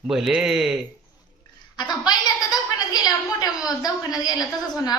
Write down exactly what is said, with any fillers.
भले आता पहिल्या तर दवाखान्यात गेल्यावर मोठ्या दवाखान्यात गेल्या तसंच होणार.